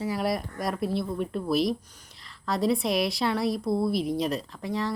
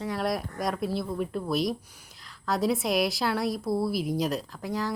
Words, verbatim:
ഞങ്ങൾ വേറെ പിരിഞ്ഞ് വിട്ടുപോയി. അതിന് ശേഷമാണ് ഈ പൂ വിരിഞ്ഞത്. അപ്പം ഞാൻ